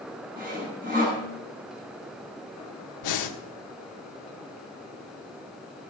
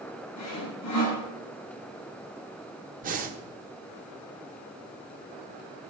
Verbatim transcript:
(no speech)